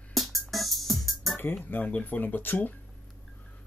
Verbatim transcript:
Okay, now I'm going for number two.